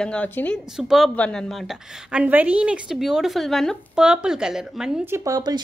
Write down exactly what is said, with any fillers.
విధంగా వచ్చింది. Superb one అనమాట. And very next beautiful one purple colour, మంచి పర్పుల్